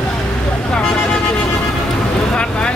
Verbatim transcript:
ผ่านไป